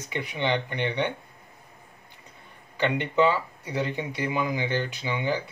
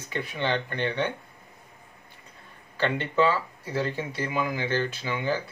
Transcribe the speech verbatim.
டிஸ்கிரிப்ஷனில் ஆட் பண்ணியிருந்தேன். கண்டிப்பாக இது வரைக்கும் தீர்மானம் நிறைவேற்றினவங்க